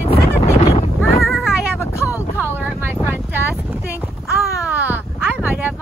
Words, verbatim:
Instead of thinking, brr, I have a cold caller at my front desk, think, ah, I might have